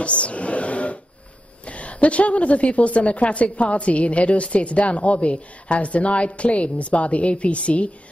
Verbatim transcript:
The chairman of the People's Democratic Party in Edo State, Dan Obe, has denied claims by the A P C